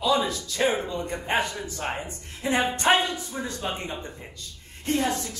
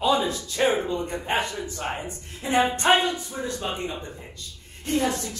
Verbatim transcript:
honest, charitable, and compassionate science, and have titles for his mucking up the pitch. He has